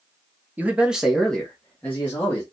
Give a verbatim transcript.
You had better say earlier, as he is always